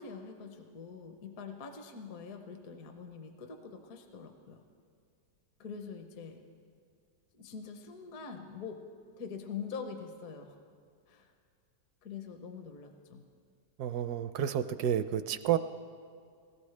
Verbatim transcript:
해가지고 이빨이 빠지신 거예요. 그랬더니 아버님이 끄덕끄덕 하시더라고요. 그래서 이제 진짜 순간 뭐 되게 정적이 됐어요. 그래서 너무 놀랐죠. 어 그래서 어떻게 그 치과